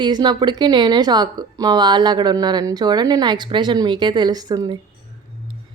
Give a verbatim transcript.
తీసినప్పటికీ నేనే షాక్, మా వాళ్ళు అక్కడ ఉన్నారని. చూడండి నా ఎక్స్ప్రెషన్ మీకే తెలుస్తుంది.